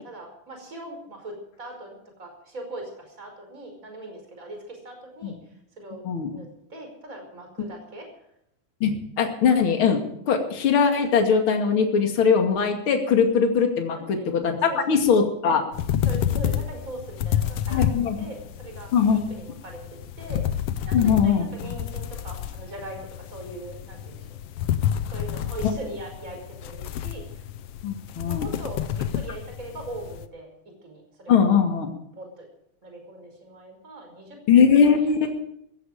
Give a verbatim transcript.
ただ、まあ、塩、まあ、振った後とか塩麹とかした後に何でもいいんですけど、味付けした後にそれを塗ってただ巻くだけ。ね、あ、何、うん、これ開いた状態のお肉にそれを巻いてくるくるくるって巻くってことは中にソースが。そうです、そうです、中にソースみたいなのが入ってて、それがお肉に巻かれていて、なんか人参とかじゃがいもとかそういう、なんていうんでしょう、そういうのを一緒に焼いてもいいし、もっとゆっくりやりたければオーブンで一気にそれをポッと投げ込んでしまえばにじゅっぷん。えー